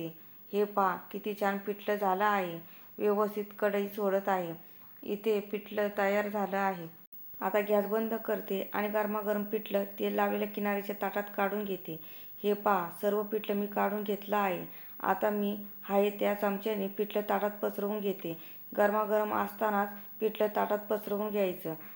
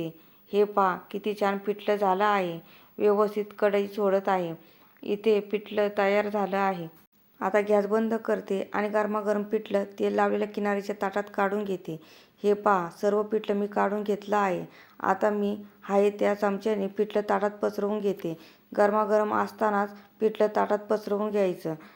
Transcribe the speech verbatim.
हे पहा किती छान पिठलं झालं आहे. व्यवस्थित कढई सोडत आहे. इथे पिठलं तयार झालं आहे. आता गॅस बंद करते आणि गरमागरम पिठलं तेल लावलेल्या किनारीच्या ताटात काढून घेते. हे पहा सर्व पिठलं मी काढून घेतलं आहे. आता मी आहे त्या चमच्याने पिठलं ताटात पसरवून घेते. गरमागरम असतानाच पिठलं ताटात पसरवून घ्यायचं.